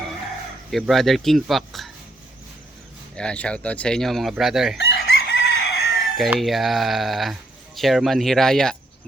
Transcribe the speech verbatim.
kay Brother King Pak. Ayan, shoutout sa inyo mga brother. Kay uh, Chairman Hiraya